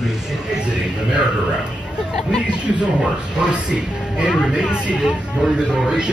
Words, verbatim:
Exiting the merry-go-round. Please choose a horse or seat and remain seated during the duration.